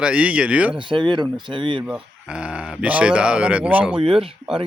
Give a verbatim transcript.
İyi geliyor. Yani seviyor onu, seviyor bak. Ha, bir Dağlar şey daha ööğrenmiş oldum. Kulağım uyuyor.